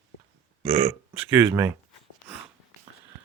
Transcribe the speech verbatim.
Excuse me.